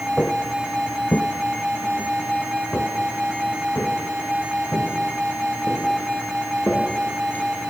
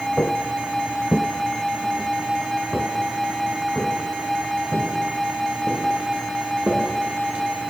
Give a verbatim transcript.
(no speech)